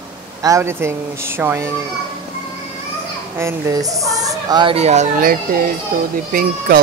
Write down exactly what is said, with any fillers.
everything showing in this idea related to the pink color.